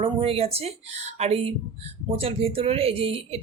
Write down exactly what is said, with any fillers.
নরম হয়ে গেছে। আর এই মোচার ভেতরের এই যে